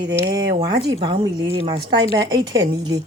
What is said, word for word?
တယ်ဝါးကြီးဘောင်းမီလေးတွေမှာစတိုင်ပန်အိတ်ထက်နီးလေး